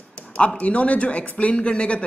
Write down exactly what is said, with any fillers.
अब इन्होंने जो एक्सप्लेन करने का